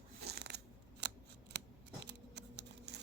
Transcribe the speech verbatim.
(no speech)